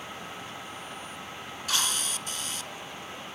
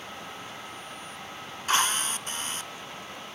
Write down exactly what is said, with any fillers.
(no speech)